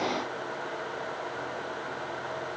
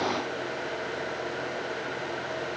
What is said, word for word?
(no speech)